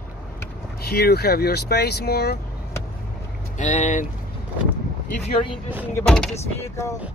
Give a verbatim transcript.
Here you have your space more. And if you're interested about this vehicle,